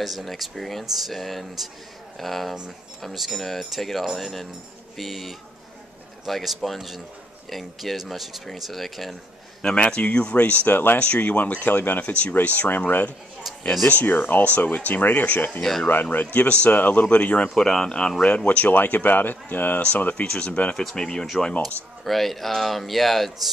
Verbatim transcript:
It's an experience, and um, I'm just gonna take it all in and be like a sponge and, and get as much experience as I can. Now, Matthew, you've raced, uh, last year you went with Kelly Benefits, you raced SRAM Red, yes. And this year also with Team Radio Shack, you're yeah. going to be riding Red. Give us uh, a little bit of your input on, on Red, what you like about it, uh, some of the features and benefits maybe you enjoy most. Right, um, yeah, it's